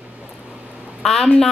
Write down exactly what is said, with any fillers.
I'm not